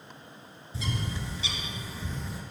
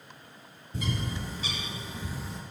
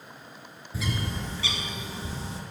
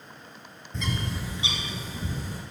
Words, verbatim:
(no speech)